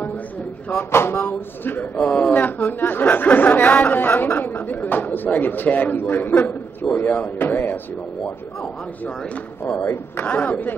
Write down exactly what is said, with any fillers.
Talk the most. Uh, no, not necessarily. Anything to do with it. Let's not get tacky, lady. Throw you out on your ass. You don't watch it. Oh, I'm sorry. All right. I don't think.